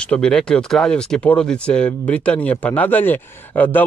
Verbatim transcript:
što bi rekli od kraljevske porodice Britanije pa nadalje, da